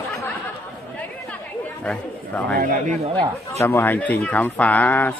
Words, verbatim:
Đây, dạo hành, ra một hành trình khám phá